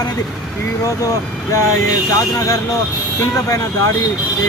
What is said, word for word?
అనేది ఈరోజు షాద్ నగర్లో సునీత పైన దాడి